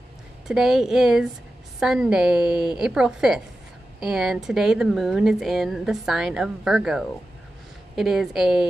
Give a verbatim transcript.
Today is Sunday, April fifth, and today the moon is in the sign of Virgo. It is a